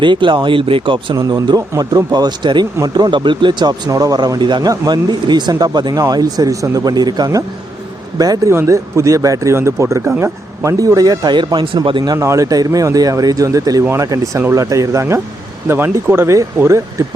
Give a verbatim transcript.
பிரேக்கில் oil break option வந்து வந்துடும் மற்றும் பவர் ஸ்டேரிங் மற்றும் டபுள் கிளச் ஆப்ஷனோட வர வண்டி தாங்க. வண்டி ரீசெண்டாக பார்த்தீங்கன்னா ஆயில் சர்வீஸ் வந்து பண்ணியிருக்காங்க. பேட்ரி வந்து புதிய பேட்ரி வந்து போட்டிருக்காங்க. வண்டியுடைய டயர் பாயிண்ட்ஸ்னு பார்த்தீங்கன்னா நாலு டயருமே வந்து ஆவரேஜ் வந்து தெளிவான கண்டிஷனில் உள்ள டயர் தாங்க. இந்த வண்டி கூடவே ஒரு டிப்